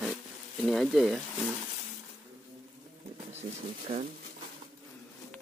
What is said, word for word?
Ini aja ya, ini kita sisihkan.